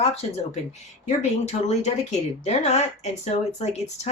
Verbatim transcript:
options open. You're being totally dedicated. They're not. And so it's like, it's time.